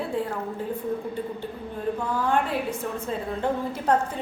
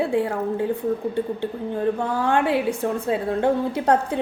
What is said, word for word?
ഇതേ റൗണ്ടിൽ ഫുൾ കുട്ടി കുട്ടി കുഞ്ഞ് ഒരുപാട് എഡി സ്റ്റോൺസ് വരുന്നുണ്ട്. നൂറ്റി പത്ത്